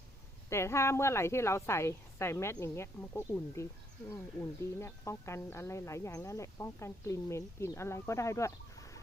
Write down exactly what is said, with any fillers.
แต่ถ้าเมื่อไหร่ที่เราใส่ใส่แมสอย่างเงี้ยมันก็อุ่นดีอุ่นดีเนี่ยป้องกันอะไรหลายอย่างนั่นแหละป้องกันกลิ่นเหม็นกลิ่นอะไรก็ได้ด้วย